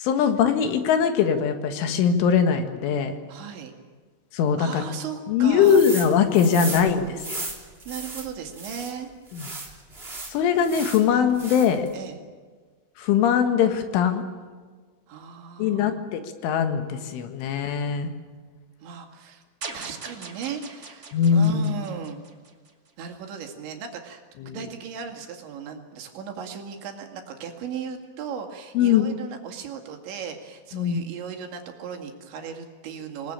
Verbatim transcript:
その場に行かなければやっぱり写真撮れないので。そう、だかああ、そっか。ニューなわけじゃないんですよ。なるほどですね。うん。それがね、不満でええ。不満で負担になっああ。てきたんですよね。まあ、確かにね。ううーん。ん。なるほどですね。なんか、具体うん。的にあるんですか？その、なんそこの場所に行かななんか逆に言うと、うん。色々なお仕事で、そういううん。色々なところに行かれるっていうのは